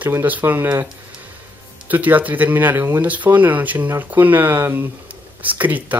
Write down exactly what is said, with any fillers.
Windows Phone, tutti gli altri terminali con Windows Phone non c'è alcuna um, scritta